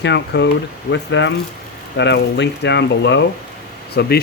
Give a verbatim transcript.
discount code with them that I will link down below. So be